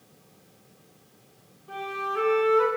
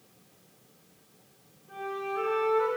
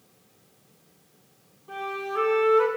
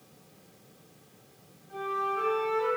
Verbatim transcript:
(no speech)